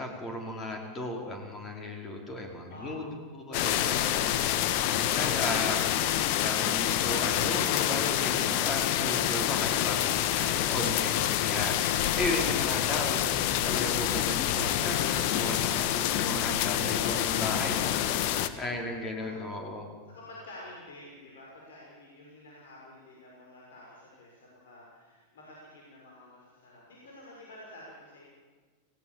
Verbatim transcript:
Ah, puro mga adobo ang mga niluluto, eh, mga menudo, minsan, ah, tawag dito, adobo, parang medyo makatibang konti. Kaya ayun yung mga tao, sabi ng bubong, sabi ng bubong, yung mga nasa likod bahay mo. Parang gano'n, oo. Sa pagkain din, 'di ba? Pagkain din yung hinahamon din ng mga tao sa Diyos na maka makatikim ng mga masasarap. Dito naman 'di ba nasabi ko sa